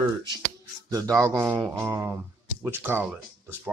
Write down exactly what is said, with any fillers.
The doggone um, what you call it? The spark.